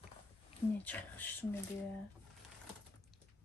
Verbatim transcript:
Ne çıkışmıyor ya.